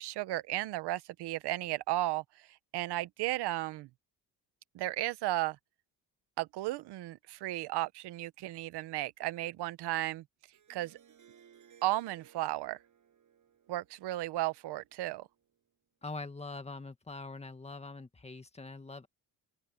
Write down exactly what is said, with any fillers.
sugar in the recipe, if any at all, and I did, um there is a a gluten-free option you can even make. I made one time 'cause almond flour works really well for it too. Oh, I love almond flour, and I love almond paste, and I love